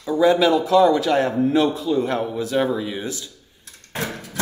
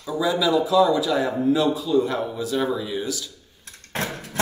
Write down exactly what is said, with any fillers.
a red metal car, which I have no clue how it was ever used.